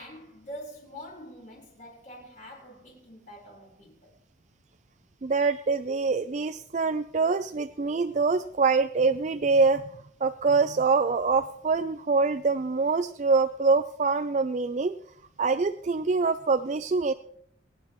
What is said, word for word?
and the small movements that can have a big impact on the people. That they resonates with me. Those quiet everyday occurs o- often hold the most uh, profound meaning. Are you thinking of publishing it?